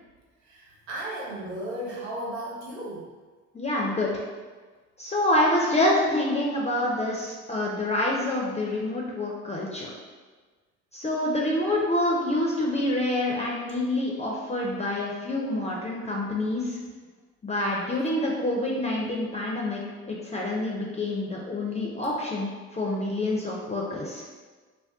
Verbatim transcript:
I am good. How about you? Yeah, good. So I was just thinking about this uh, the rise of the remote work culture. So the remote work used to be rare and mainly offered by a few modern companies, but during the COVID nineteen pandemic, it suddenly became the only option for millions of workers.